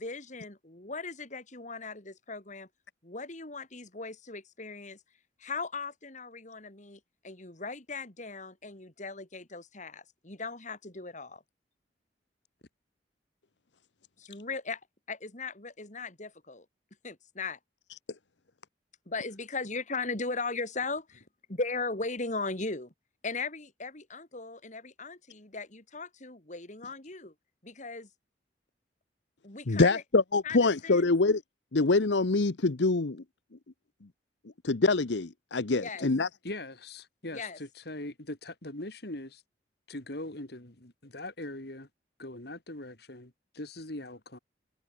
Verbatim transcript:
vision. What is it that you want out of this program? What do you want these boys to experience? How often are we going to meet? And you write that down and you delegate those tasks. You don't have to do it all. It's real. It's not. It's not difficult. It's not. But it's because you're trying to do it all yourself. They're waiting on you. And every every uncle and every auntie that you talk to waiting on you, because we kinda, that's the whole point. So they're waiting. They're waiting on me to do to delegate, I guess. Yes. And that's yes, yes. Yes. To say the t- the mission is to go into that area, go in that direction. This is the outcome.